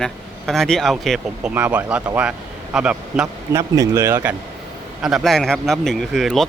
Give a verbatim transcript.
นะทั้งที่โอเคผมผมมาบ่อยแล้วแต่ว่าเอาแบบนับนับหนึ่งเลยแล้วกันอันดับแรกนะครับนับหนึ่งก็คือรถ